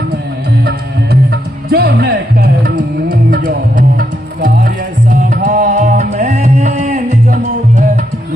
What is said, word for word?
जो मैं करूं यो कार्य सभा में निज मुख